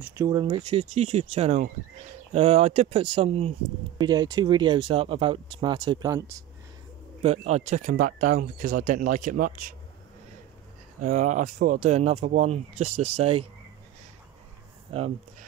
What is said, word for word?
It's Jordan Richards YouTube channel. Uh, I did put some video, two videos up about tomato plants, but I took them back down because I didn't like it much. Uh, I thought I'd do another one just to say. Um,